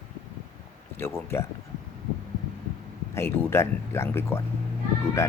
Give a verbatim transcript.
เดี๋ยวผมจะให้ดูด้านหลังไปก่อนดูด้าน